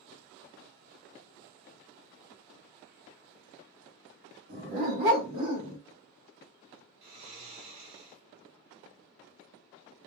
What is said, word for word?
(no speech)